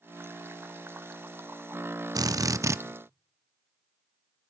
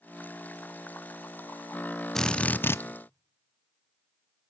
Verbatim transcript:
(no speech)